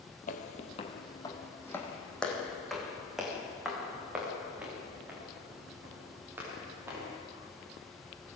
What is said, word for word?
(no speech)